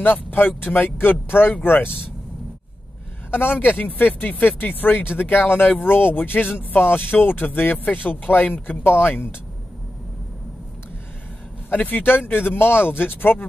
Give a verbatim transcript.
enough poke to make good progress. And I'm getting fifty fifty-three to the gallon overall, which isn't far short of the official claimed combined. And if you don't do the miles, it's probably